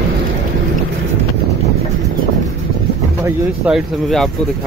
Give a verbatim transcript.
भाइयों इस साइड से मैं भी आपको दिखा